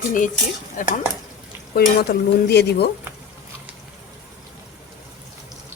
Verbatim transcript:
নিয়েছি। এখন পরিমাণ মতো নুন দিয়ে দিব।